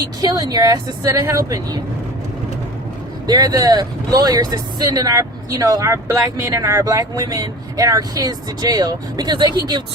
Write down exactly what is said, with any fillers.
killing your ass instead of helping you. They're the lawyers that's sending our, you know, our black men and our black women and our kids to jail because they can give